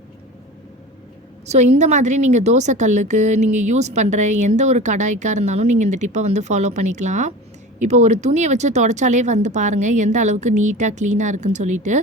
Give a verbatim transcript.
So இந்த மாதிரி நீங்கள் தோசை கல்லுக்கு நீங்கள் யூஸ் பண்ணுற எந்த ஒரு கடாய்க்காக இருந்தாலும் நீங்கள் இந்த டிப்பை வந்து ஃபாலோ பண்ணிக்கலாம். இப்போ ஒரு துணியை வச்சு தொடச்சாலே வந்து பாருங்கள் எந்த அளவுக்கு நீட்டாக க்ளீனாக இருக்குன்னு சொல்லிட்டு.